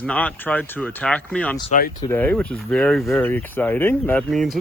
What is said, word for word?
Not tried to attack me on site today, which is very, very exciting. That means